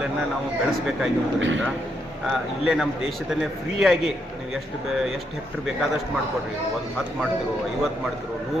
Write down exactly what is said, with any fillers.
ಅದನ್ನು ನಾವು ಬೆಳೆಸಬೇಕಾಗಿರೋದ್ರಿಂದ ಇಲ್ಲೇ ನಮ್ಮ ದೇಶದಲ್ಲೇ ಫ್ರೀಯಾಗಿ ನೀವು ಎಷ್ಟು ಎಷ್ಟು ಹೆಕ್ಟರ್ ಬೇಕಾದಷ್ಟು ಮಾಡಿಕೊಡ್ರಿ, ಒಂದು ಹತ್ತು ಮಾಡ್ತಿರೋ ಐವತ್ತು ಮಾಡ್ತಿರೋ ನೂರು